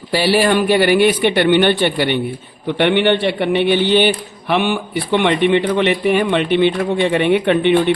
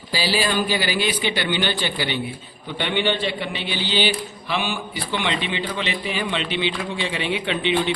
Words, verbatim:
पहले हम क्या करेंगे, इसके टर्मिनल चेक करेंगे। तो टर्मिनल चेक करने के लिए हम इसको मल्टीमीटर को लेते हैं, मल्टीमीटर को क्या करेंगे, कंटिन्यूटी